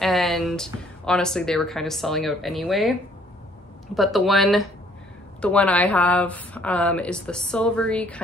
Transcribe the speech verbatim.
and honestly they were kind of selling out anyway. But the one the one I have um, is the silvery kind